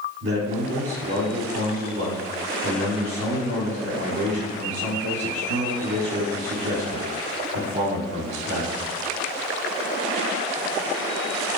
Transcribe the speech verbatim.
The numerous larger forms of life have rendered so enormous that migration from some place external to this earth is suggested have fallen from the sky.